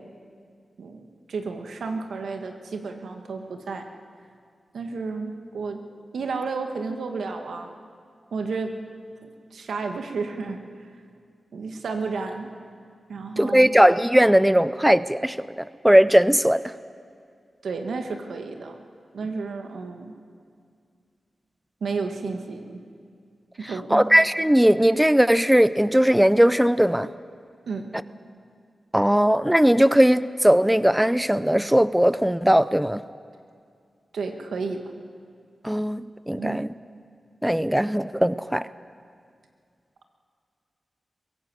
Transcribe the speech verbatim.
这种伤科类的基本上都不在。但是我医疗类我肯定做不了啊，我这啥也不是，三不沾。然后就可以找医院的那种会计什么的，或者诊所的。对，那是可以的，但是嗯，没有信心。哦，但是你你这个是就是研究生对吗？嗯。哦，那你就可以走那个安省的硕博通道对吗？对，可以的。哦，应该，那应该很很快。